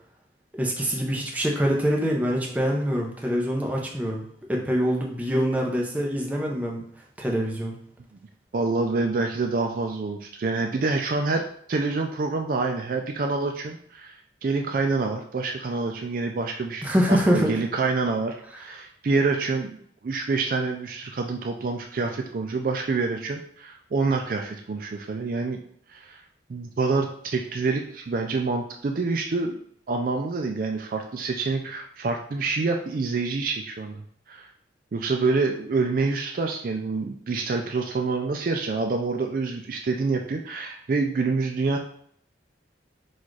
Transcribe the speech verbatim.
Eskisi gibi hiçbir şey kaliteli değil. Ben hiç beğenmiyorum. Televizyonda açmıyorum. Epey oldu. Bir yıl neredeyse izlemedim ben televizyon. Vallahi be- belki de daha fazla olmuştur. Yani bir de şu an her televizyon programı da aynı. Her bir kanal açıyorsun. Gelin kaynana var. Başka kanal açıyorsun. Yine başka bir şey. Gelin kaynana var. Bir yer açıyorsun. Üç beş tane bir sürü kadın toplanmış kıyafet konuşuyor. Başka bir yer açıyorsun. Onlar kıyafet konuşuyor falan. Yani bu kadar tek düzelik bence mantıklı değil. Hiç de anlamlı da değil. Yani farklı seçenek, farklı bir şey yap. İzleyiciyi çek şu anda. Yoksa böyle ölmeye yüz tutarsın yani bu dijital platformlara nasıl yarışacaksın? Adam orada özgür istediğini yapıyor ve günümüz dünya